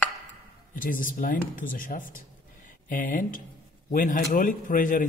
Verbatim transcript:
It is splined to the shaft, and when hydraulic pressure